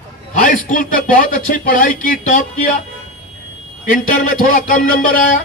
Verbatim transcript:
high school तक बहुत अच्छी पढ़ाई की, टॉप किया, इंटर में थोड़ा कम नंबर आया,